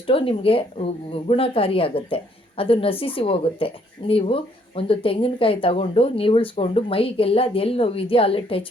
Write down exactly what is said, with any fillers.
ಎಷ್ಟೋ ನಿಮಗೆ ಗುಣಕಾರಿಯಾಗುತ್ತೆ, ಅದು ನಶಿಸಿ ಹೋಗುತ್ತೆ. ನೀವು ಒಂದು ತೆಂಗಿನಕಾಯಿ ತಗೊಂಡು ನೀವುಳಿಸ್ಕೊಂಡು ಮೈಗೆಲ್ಲ ಅದು ಎಲ್ಲಿ ನೋವಿದೆಯೋ ಅಲ್ಲಿ ಟಚ್